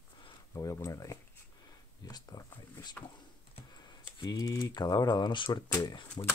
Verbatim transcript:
Lo voy a poner ahí. Y está ahí mismo. Y cadabra, danos suerte. Bueno.